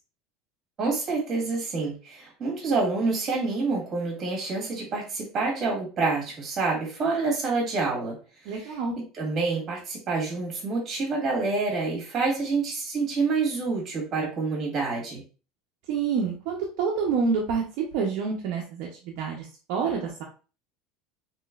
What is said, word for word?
Com certeza, sim. Muitos alunos se animam quando têm a chance de participar de algo prático, sabe? Fora da sala de aula. Legal. E também participar juntos motiva a galera e faz a gente se sentir mais útil para a comunidade. Sim, quando todo mundo participa junto nessas atividades fora da sala.